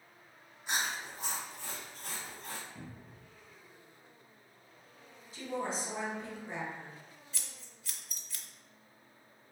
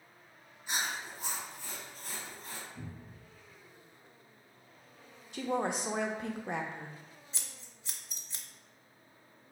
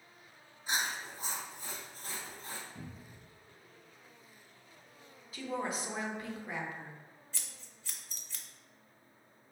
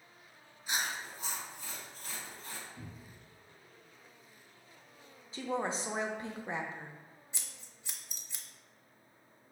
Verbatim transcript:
She wore a soiled pink wrapper.